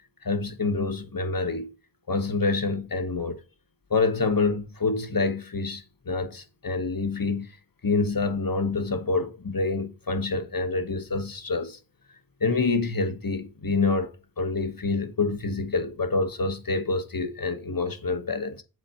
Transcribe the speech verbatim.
helps improve memory, concentration, and mood. For example, foods like fish, nuts, and leafy greens are known to support brain function and reduces stress. When we eat healthy, we not only feel good physical but also stay positive and emotional balance.